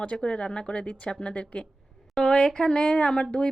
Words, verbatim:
মজা করে রান্না করে দিচ্ছি আপনাদেরকে। তো এখানে আমার দুই